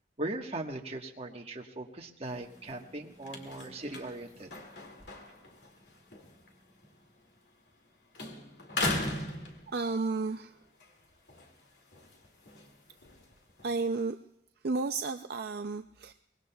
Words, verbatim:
Were your family trips more nature focused, like camping, or more city oriented? Um, I'm most of um